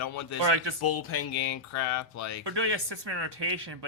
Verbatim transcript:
don't want this or like just bullpen game crap. Like we're doing a six-man rotation, but